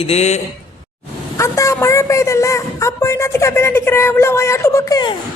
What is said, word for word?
இது அத்தா மழை பெய்யுதுல்ல, அப்போ என்னத்துக்கு வெளியே நிக்கிற? உள்ள வாயா டுபுக்கு.